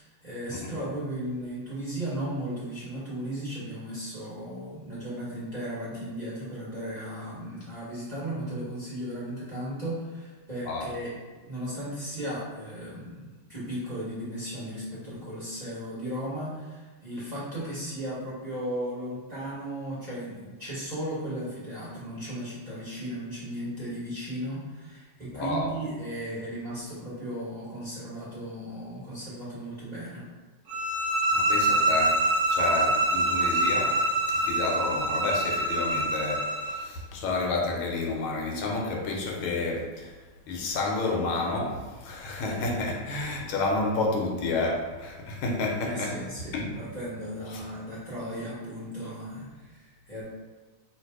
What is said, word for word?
Eh, si trova proprio in, in Tunisia, non molto vicino a Tunisi. Ci abbiamo messo una giornata intera avanti e indietro per andare a, a visitarlo, ma te lo consiglio veramente tanto Ah, perché nonostante sia ehm, più piccolo di dimensioni rispetto al Colosseo di Roma, il fatto che sia proprio lontano, cioè c'è solo quell'anfiteatro, non c'è una città vicina, non c'è niente di vicino e quindi ah. è, è rimasto proprio conservato, conservato molto bene. Ma pensa a te, cioè in Tunisia, affidato a Roma, vabbè sì effettivamente sono arrivati anche lì i romani, diciamo che penso che il sangue romano ce l'hanno un po' tutti, eh. Eh sì, sì, partendo da, da Troia appunto. eh,